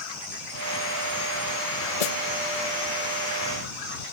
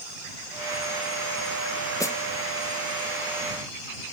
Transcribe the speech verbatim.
(no speech)